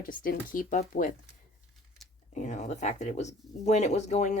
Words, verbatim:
I just didn't keep up with, you know, the fact that it was, when it was going